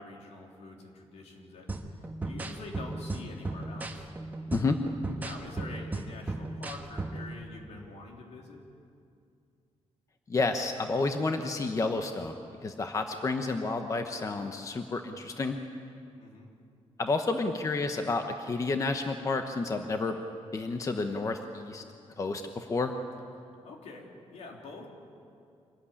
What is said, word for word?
regional foods and traditions that you usually don't see anywhere else. Mm-hmm. Um, is there a national park or area you've been wanting to visit? Yes, I've always wanted to see Yellowstone because the hot springs and wildlife sounds super interesting. Hmm. I've also been curious about Acadia National Park since I've never been to the northeast coast before. Okay, yeah, both